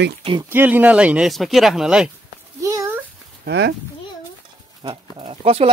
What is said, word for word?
के लिनलाई हिँड्ने यसमा के राख्नलाई? कसको